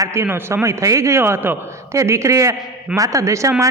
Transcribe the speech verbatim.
આરતીનો સમય થઈ ગયો હતો તે દીકરીએ માતા દશામાં